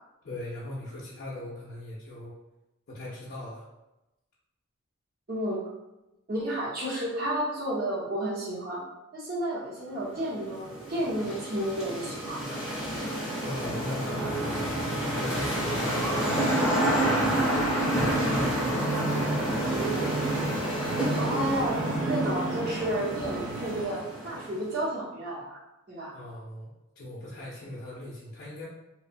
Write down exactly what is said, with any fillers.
对，然后你说其他的，我可能也就不太知道了。嗯，李海就是他做的，我很喜欢。那现在有一些那种电歌，电歌的轻音乐你喜欢吗？哦，那种就是电子配乐，那属于交响乐了，对吧？嗯，就我不太清楚它的类型，它应该